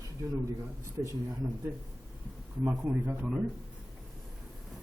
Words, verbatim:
수주를 우리가 스테이션에 하는데 그만큼 우리가 돈을